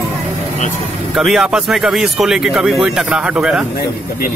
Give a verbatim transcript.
कभी आपस में कभी इसको लेके कभी कोई टकराहट वगैरह?